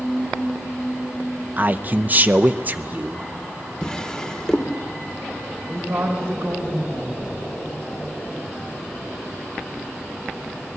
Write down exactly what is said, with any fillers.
I can show it to you. The God of the golden